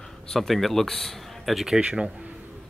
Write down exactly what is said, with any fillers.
something that looks educational.